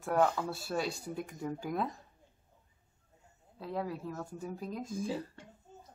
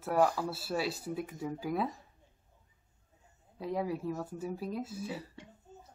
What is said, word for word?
Uh, anders uh, is het een dikke dumping, hè? Ja, jij weet niet wat een dumping is? Nee.